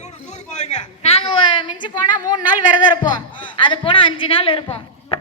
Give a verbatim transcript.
நாங்க மிஞ்சி போனா மூணு நாள் விரதம் இருப்போம், அது போனா அஞ்சு நாள் இருப்போம்.